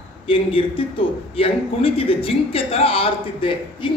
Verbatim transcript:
ಹೆಂಗಿರ್ತಿತ್ತು, ಹೆಂಗ್ ಕುಣಿತಿದೆ, ಜಿಂಕೆ ತರ ಆರ್ತಿದ್ದೆ.